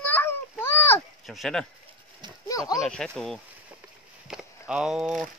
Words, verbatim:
Chẳng xét đâu. Sao phải là xét tù. Ao